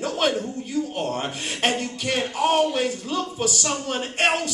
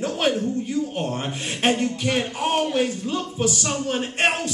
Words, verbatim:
knowing who you are, and you can't always look for someone else